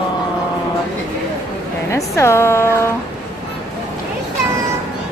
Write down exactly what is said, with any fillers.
잘했어.